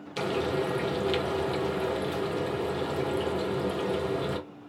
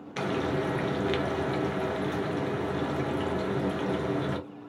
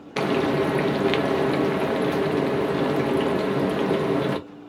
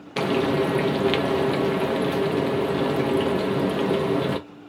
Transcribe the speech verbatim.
(no speech)